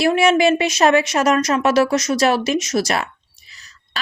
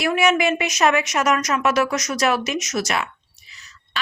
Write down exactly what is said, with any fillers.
Union বিএনপির সাবেক সাধারণ সম্পাদক সুজা উদ্দিন সুজা।